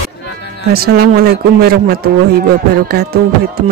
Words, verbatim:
Assalamualaikum warahmatullahi wabarakatuh.